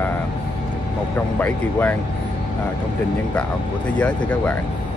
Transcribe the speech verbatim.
một trong bảy kỳ quan à, công trình nhân tạo của thế giới thưa các bạn.